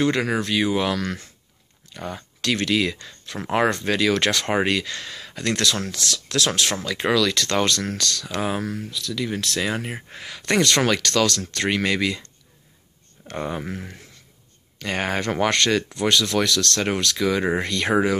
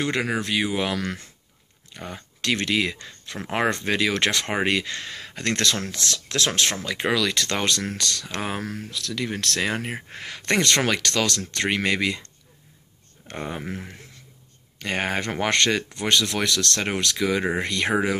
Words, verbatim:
would interview um uh D V D from R F Video, Jeff Hardy. I think this one's this one's from like early two thousands. Um, does it even say on here? I think it's from like two thousand three maybe. Um, yeah, I haven't watched it. Voice of Voices said it was good, or he heard it